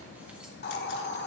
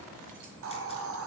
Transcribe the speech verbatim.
(no speech)